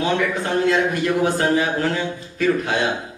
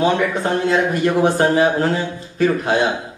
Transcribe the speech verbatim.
mom dad को समझ नहीं आ रहा, भैया को बस समझ में आया, उन्होंने फिर उठाया